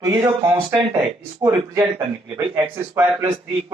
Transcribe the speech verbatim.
तो ये जो कांस्टेंट है इसको रिप्रेजेंट करने के लिए भाई एक्स स्क्वायर प्लस थ्री